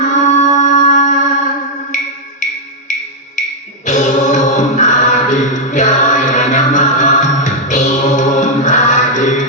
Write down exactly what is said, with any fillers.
Om Aditya Namaha. Om Aditya